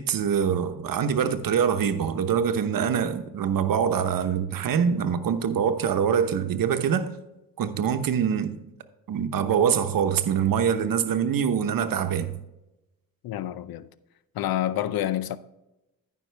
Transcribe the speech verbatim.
آه، عندي برد بطريقة رهيبة، لدرجة إن أنا لما بقعد على الامتحان، لما كنت بوطي على ورقة الإجابة كده، كنت ممكن أبوظها خالص من المية اللي نازلة مني وإن أنا تعبان. يا نهار ابيض. انا برضو يعني بصراحه